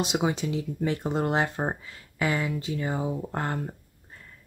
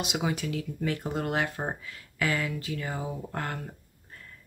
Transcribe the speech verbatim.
Also going to need to make a little effort and, you know, um,